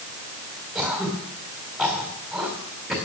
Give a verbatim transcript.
(no speech)